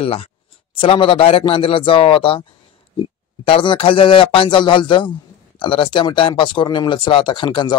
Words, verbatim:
चला मग आता डायरेक्ट नांदेडला जाऊ. आता टारजन खाली जायला पाणी चालू झालं, आता रस्त्यामध्ये टाइमपास करून म्हणलं चला आता खणखण जाऊ.